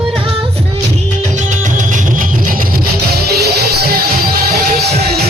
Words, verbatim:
(no speech)